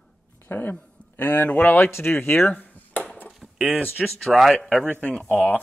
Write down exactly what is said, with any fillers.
Okay, and what I like to do here is just dry everything off